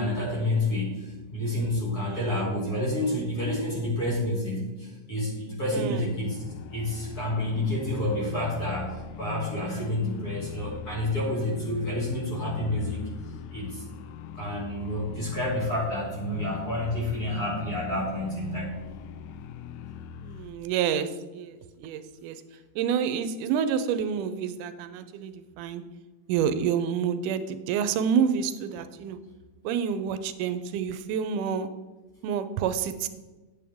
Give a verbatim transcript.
entertainment way. We listen to Cantel Agos. If you're listening to if you're listening to depressed music, is depressing music, it's it can be indicative of the fact that perhaps you are feeling depressed, you know, and it's the opposite too. If you're listening to happy music, it can, you know, describe the fact that you know you are currently feeling happy at that point in time. Mm, yes, yes, yes, yes. You know, it's, it's not just only movies that can actually define your your mood. There, there are some movies too that you know when you watch them, too, you feel more more positive.